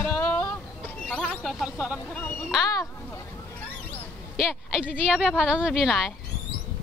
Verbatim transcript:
啊！耶，哎，姐姐要不要爬到这边来？